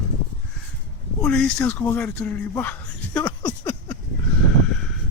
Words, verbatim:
Ole isti, asko magari tuli lì, bah.